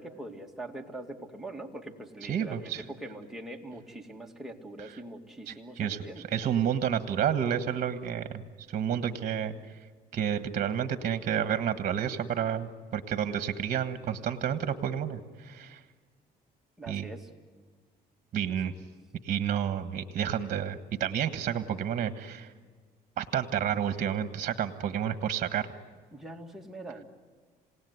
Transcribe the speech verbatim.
que podría estar detrás de Pokémon, ¿no? Porque pues Sí, literalmente pues, Pokémon tiene muchísimas criaturas y muchísimos y es, es ingredientes. un mundo natural, eso es lo que, es un mundo que, que literalmente tiene que haber naturaleza para, porque donde se crían constantemente los Pokémon. Así Y, es. y, y no, y dejan de, y también que sacan Pokémon bastante raros últimamente, sacan Pokémon por sacar. Ya no se esmeran.